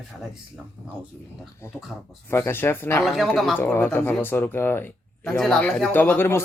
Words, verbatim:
ফেলাই দিছিলাম নাউজুবিল্লাহ কত খারাপ আছে ফাকাশাফনা আল্লাহ আমাকে মাফ করবে তানজিল